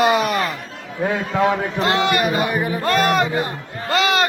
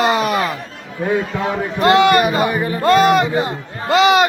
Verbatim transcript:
এই টাওয়ার এখানে হয়ে গেল।